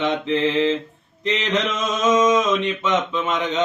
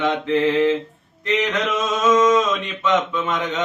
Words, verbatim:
ते धरून पप मार्ग